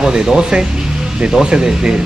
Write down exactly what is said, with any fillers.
de doce, de doce de, de,